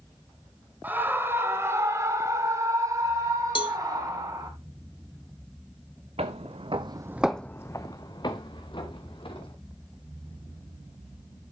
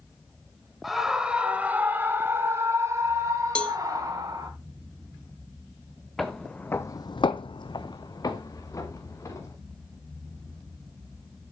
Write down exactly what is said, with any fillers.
(no speech)